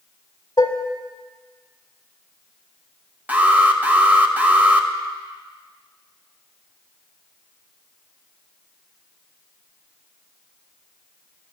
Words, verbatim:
(no speech)